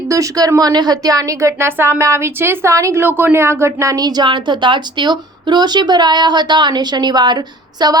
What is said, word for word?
દુષ્કર્મ અને હત્યાની ઘટના સામે આવી છે। સ્થાનિક લોકોને આ ઘટનાની જાણ થતાં જ તેઓ રોષે ભરાયા હતા અને શનિવાર સવારે